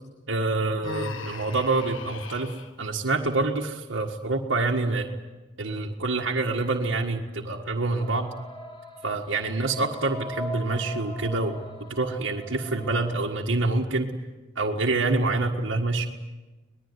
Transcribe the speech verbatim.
آه، الموضوع بقى بيبقى مختلف. انا سمعت برضه في في اوروبا يعني ان ال- كل حاجه غالبا يعني بتبقى قريبه من بعض. فيعني الناس اكتر بتحب المشي وكده، وتروح يعني تلف البلد او المدينه ممكن، او اريا يعني معينه كلها مشي.